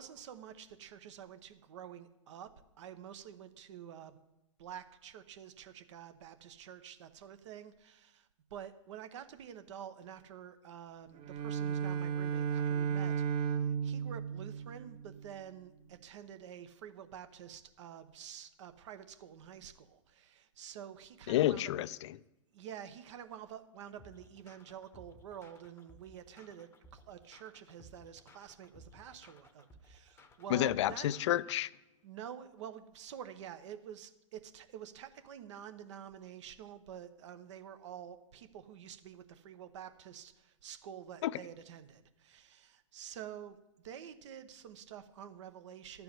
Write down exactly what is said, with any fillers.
It wasn't so much the churches I went to growing up. I mostly went to uh, black churches, Church of God, Baptist church, that sort of thing. But when I got to be an adult, and after um, the person who's now my roommate, after we met, he grew up Lutheran, but then attended a Free Will Baptist uh, uh, private school in high school. So he kind of interesting. Up, yeah, he kind of wound up, wound up in the evangelical world, and we attended a, a church of his that his classmate was the pastor of. Well, was it a Baptist that, church? No, well, sort of, yeah. It was. It's. It was technically non-denominational, but um, they were all people who used to be with the Free Will Baptist school that okay. they had attended. So they did some stuff on Revelation.